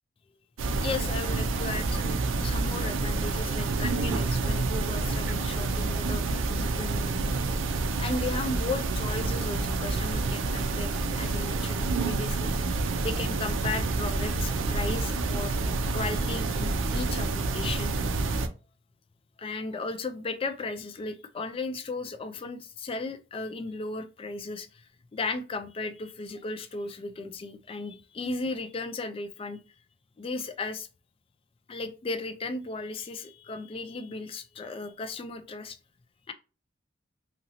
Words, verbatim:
Yes, I would like to add some, some more advantages like convenience when you go grocery shopping without visiting the mall. And we have more choices also. Customers can, as, they, as you mentioned previously, they can compare products, price, or quality in each application. And also better prices like online stores often sell uh, in lower prices than compared to physical stores we can see, and easy returns and refund. This as like their return policies completely builds tr- uh, customer trust.